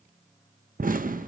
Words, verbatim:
(no speech)